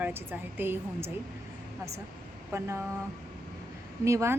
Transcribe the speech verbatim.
काळाचीच आहे तेही होऊन जाईल असं. पण निवांत